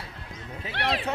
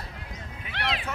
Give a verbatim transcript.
Keep going,